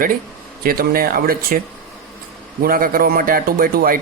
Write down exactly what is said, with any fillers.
Ready, જે તમને આવડે જ છે. ગુણાકાર કરવા માટે આ ટુ બાય ટુ આઈ